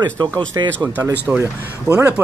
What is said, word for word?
Les toca a ustedes contar la historia. Uno le puede